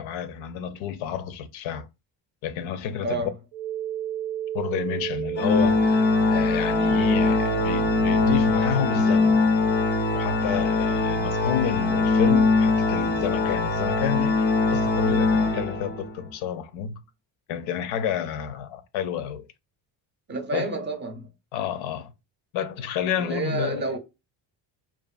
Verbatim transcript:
عادي، احنا عندنا طول في عرض في ارتفاع. لكن هو فكره البعد اه فور دايمنشن اللي هو آه، يعني ايه بي- بيضيف معاهم الزمن. وحتى آه، مفهوم الفيلم حته الزمكان الزمكان دي قصه طويله كان بيتكلم فيها الدكتور مصطفى محمود، كانت يعني حاجه حلوه قوي. انا بس فاهمها طبعا. اه اه بس خلينا اللي نقول هي لو